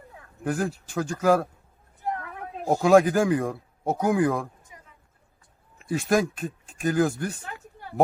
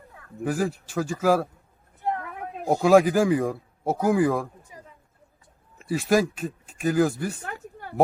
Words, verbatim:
Bizim çocuklar okula gidemiyor, okumuyor. İşten geliyoruz biz.